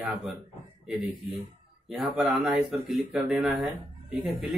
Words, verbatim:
यहाँ पर ये देखिए, यहाँ पर आना है, इस पर क्लिक कर देना है। ठीक है, क्लिक